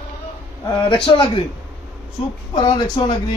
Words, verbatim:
Rexona green, சூப்பரான Rexona green.